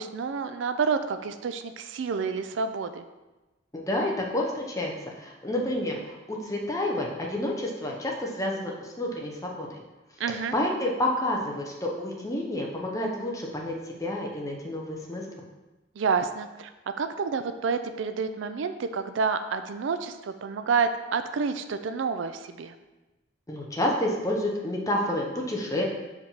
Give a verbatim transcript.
Ну, наоборот, как источник силы или свободы. Да, и такое встречается. Например, у Цветаевой одиночество часто связано с внутренней свободой. Мгм. Поэты показывают, что уединение помогает лучше понять себя и найти новые смыслы. Ясно. А как тогда вот поэты передают моменты, когда одиночество помогает открыть что-то новое в себе? Ну, часто используют метафоры путешествий,